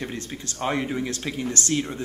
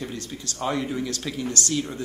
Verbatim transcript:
activities, because all you're doing is picking the seed or the